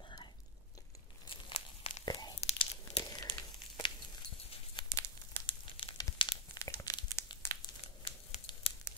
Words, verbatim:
part. Okay.